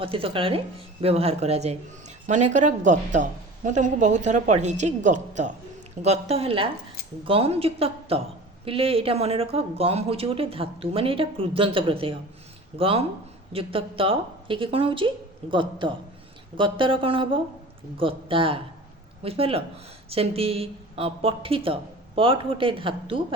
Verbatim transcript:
ଅତୀତ କାଳରେ ବ୍ୟବହାର କରାଯାଏ। ମନେକର ଗତ, ମୁଁ ତୁମକୁ ବହୁତ ଥର ପଢ଼େଇଛି ଗତ। ଗତ ହେଲା ଗମ୍ ଯୁକ୍ତ ତ। ପିଲେ ଏଇଟା ମନେ ରଖ, ଗମ୍ ହେଉଛି ଗୋଟେ ଧାତୁ, ମାନେ ଏଇଟା କୃଦନ୍ତ ପ୍ରତ୍ୟୟ। ଗମ୍ ଯୁକ୍ତ ତ ହେଇକି କ'ଣ ହେଉଛି ଗତ। ଗତର କ'ଣ ହେବ ଗତା, ବୁଝିପାରିଲ। ସେମିତି ପଠିତ, ପଠ ଗୋଟେ ଧାତୁ